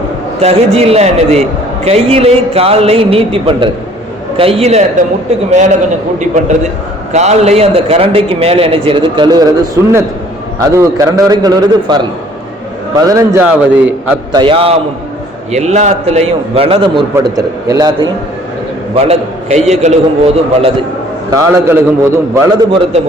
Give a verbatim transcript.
தஹ்ஜீல்னா என்னது? கையிலே கால்லையும் நீட்டி பண்ணுறது. கையில் அந்த முட்டுக்கு மேலே கொஞ்சம் கூட்டி பண்ணுறது, கால்லையும் அந்த கரண்டைக்கு மேலே என்ன செய்கிறது? கழுவுறது சுன்னத். அது கரண்டை வரைக்கும் கழுவுறது ஃபர்ல். பதினஞ்சாவது அத்தயாமுன், எல்லாத்துலேயும் வலதை முற்படுத்துறது. எல்லாத்தையும் வலது, கையை கழுகும் போதும் வலது, காலை கழுகும் போதும் வலது புறத்தை